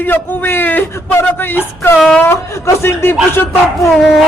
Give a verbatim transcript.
Iyak ko eh, para kay Iska, kasi hindi pa siya tapos.